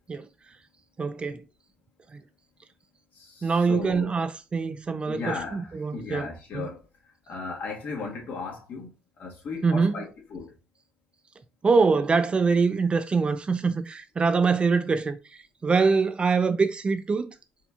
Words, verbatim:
Yeah. Okay. Fine. Now you can So, ask me some other questions if yeah, you want. Yeah. yeah, sure. Uh, I actually wanted to ask you, uh, sweet or Mm-hmm. spicy food? Oh, that's a very interesting one. Rather, my favorite question. Well, I have a big sweet tooth,